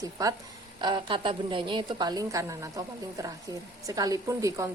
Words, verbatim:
sifat uh, kata bendanya itu paling kanan atau paling terakhir. Sekalipun di konteks